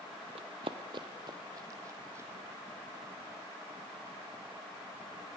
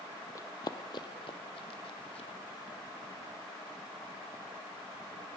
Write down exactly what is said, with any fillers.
(no speech)